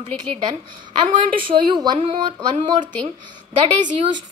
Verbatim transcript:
completely done. I'm going to show you one more one more thing that is used